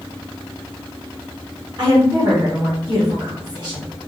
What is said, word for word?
I have never heard a more beautiful composition.